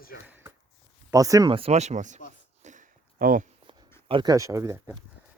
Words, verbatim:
Basayım mı? Smash mı? Bas. Tamam. Arkadaşlar bir dakika.